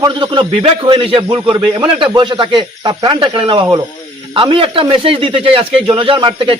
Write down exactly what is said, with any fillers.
পর্যন্ত কোনো বিবেক হয়নি যে ভুল করবে, এমন একটা বয়সে তাকে তার প্রাণটা কেড়ে নেওয়া হলো। আমি একটা মেসেজ দিতে চাই আজকে জনজার মাঠ থেকে